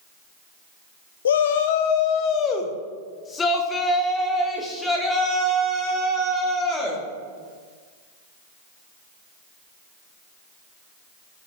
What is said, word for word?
Woo! Sophie Sugar!